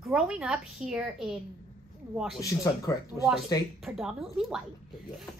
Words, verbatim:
growing up here in Washington, Washington, correct. Washington State, predominantly white. Yeah.